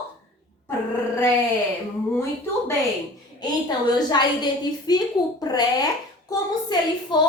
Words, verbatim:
Pré. Muito bem. Então, eu já identifico o pré como se ele fosse